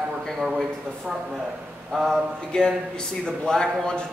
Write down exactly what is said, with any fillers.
Working our way to the front now. Um, again, you see the black longitude.